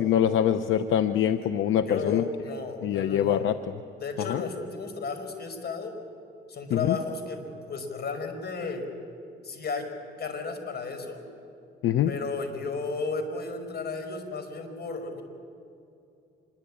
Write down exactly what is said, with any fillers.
y no la sabes hacer tan bien como una Yo persona no, y ya lleva no. rato. De hecho, en Ajá. los últimos trabajos que he estado, son Ujú, trabajos que, pues, realmente sí hay carreras para eso, ujú. pero yo he podido entrar a ellos más bien por